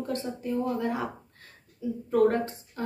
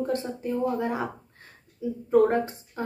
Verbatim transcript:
कर सकते हो। अगर आप प्रोडक्ट्स